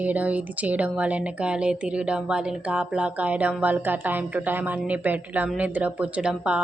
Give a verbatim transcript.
చేయడం ఇది చేయడం, వాళ్ళ వెనకాలే తిరగడం, వాళ్ళని కాపలా కాయడం, వాళ్ళకి టైం టు టైం అన్నీ పెట్టడం, నిద్రపుచ్చడం, పా